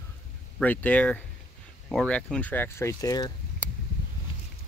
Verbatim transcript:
right there. More raccoon tracks right there.